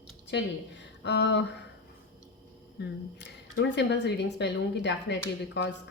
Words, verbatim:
चलिए Roman symbols readings मैं लूँगी डेफिनेटली, बिकॉज